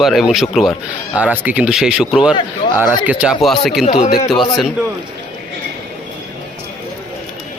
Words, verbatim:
এবং শুক্রবার, আর আজকে কিন্তু সেই শুক্রবার, আর আজকে চাপও আছে কিন্তু দেখতে পাচ্ছেন।